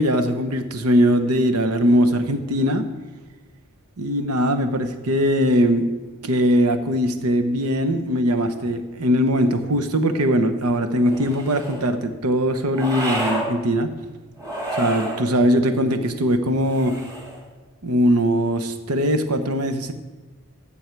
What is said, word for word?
Ya vas a cumplir tu sueño de ir a la hermosa Argentina y nada, me parece que, que acudiste bien, me llamaste en el momento justo porque bueno, ahora tengo tiempo para contarte todo sobre mi vida en Argentina. O sea, tú sabes, yo te conté que estuve como unos tres cuatro meses